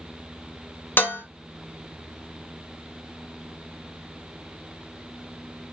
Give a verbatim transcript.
(no speech)